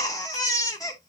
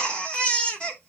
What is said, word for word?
(no speech)